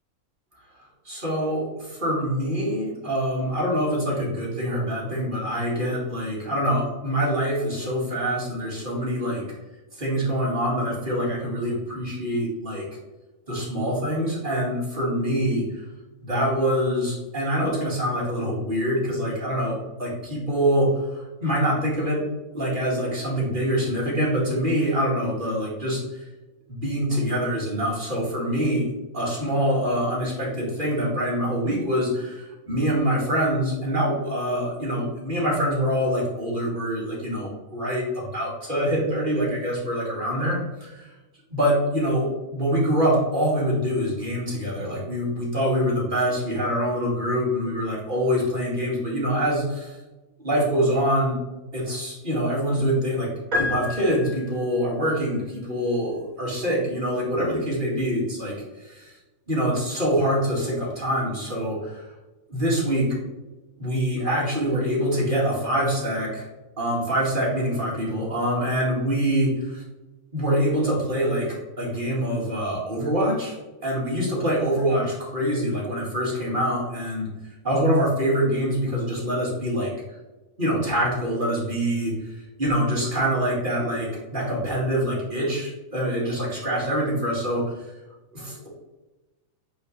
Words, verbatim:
So for me, um, I don't know if it's like a good thing or a bad thing, but I get like, I don't know, my life is so fast and there's so many like things going on that I feel like I can really appreciate like the small things. And for me, that was, and I know it's gonna sound like a little weird because like, I don't know, like people might not think of it like as like something big or significant, but to me, I don't know, the like just being together is enough. So for me, a small uh, unexpected thing that brightened my whole week was me and my friends, and now uh you know me and my friends were all like older, we're like, you know right about to hit thirty, like I guess we're like around there. But you know when we grew up, all we would do is game together. Like we we thought we were the best, we had our own little group and we were like always playing games. But you know as life goes on, it's, you know, everyone's doing things, like people have kids, people are working, people are sick, you know, like whatever the case may be. It's like, you know, it's so hard to sync up times. So this week we actually were able to get a five stack, um, five stack meaning five people, um, and we were able to play like a game of uh, Overwatch. And we used to play Overwatch crazy, like when it first came out, and that was one of our favorite games because it just let us be like, you know, tactical, let us be, you know, just kind of like that, like that competitive like itch. Uh, it just like scratched everything for us. So